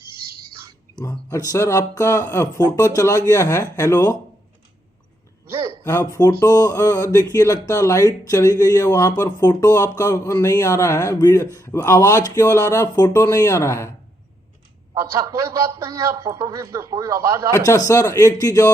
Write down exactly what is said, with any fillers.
अच्छा सर, आपका फोटो चला गया है। हेलो जी, फोटो देखिए, लगता है लाइट चली गई है वहाँ पर। फोटो आपका नहीं आ रहा है, आवाज केवल आ रहा है, फोटो नहीं आ रहा है। अच्छा कोई बात नहीं है, फोटो भी कोई आवाज आ रहा है। अच्छा सर, एक चीज और